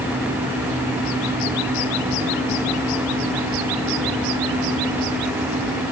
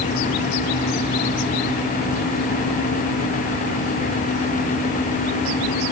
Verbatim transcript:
(no speech)